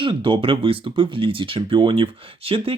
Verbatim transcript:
добре виступив в Лізі Чемпіонів. Ще